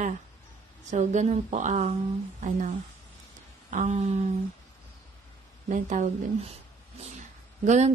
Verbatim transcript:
So, ganun po ang, ano, ang, ba yung tawag din? Ganun